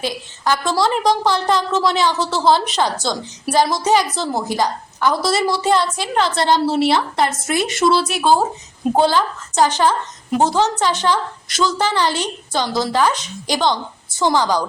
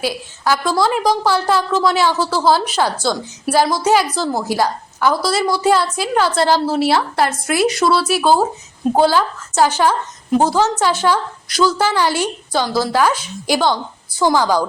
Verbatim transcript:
আক্রমণ এবং পাল্টা আক্রমণে আহত হন সাতজন, যার মধ্যে একজন মহিলা। আহতদের মধ্যে আছেন রাজারাম নুনিয়া, তার স্ত্রী সুরজি গৌর, গোলাপ চাষা, বুধন চাষা, সুলতান আলী, চন্দন দাস এবং ছোমা বাউরি।